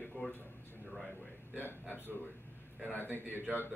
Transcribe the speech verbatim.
the chord tones in the right way. Yeah, absolutely. And I think the adjust